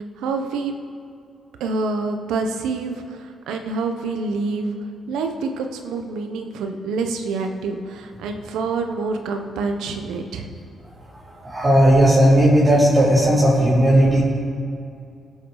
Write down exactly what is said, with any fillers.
how we uh, perceive and how we live, life becomes more meaningful, less reactive, and far more compassionate. Uh, yes, and maybe that's the essence of humility.